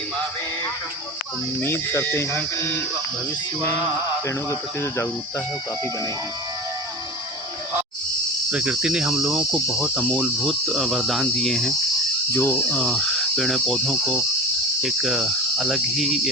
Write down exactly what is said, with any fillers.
उम्मीद करते हैं कि भविष्य में पेड़ों के प्रति जो जागरूकता है वो काफ़ी बनेगी। प्रकृति ने हम लोगों को बहुत अमूलभूत वरदान दिए हैं जो पेड़ पौधों को एक अलग ही